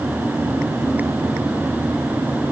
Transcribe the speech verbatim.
(no speech)